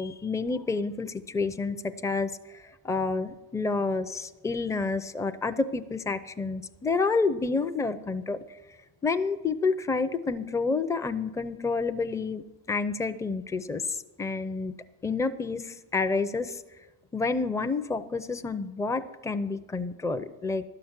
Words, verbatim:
Many painful situations, such as uh, loss, illness, or other people's actions, they're all beyond our control. When people try to control the uncontrollably, anxiety increases and inner peace arises when one focuses on what can be controlled, like